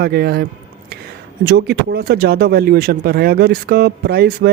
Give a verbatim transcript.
आ गया है, जो कि थोड़ा सा ज़्यादा वैल्यूएशन पर है। अगर इसका प्राइस